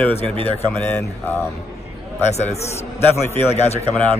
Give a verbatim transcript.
It was going to be there coming in. Um, like I said, it's definitely feel like guys are coming out.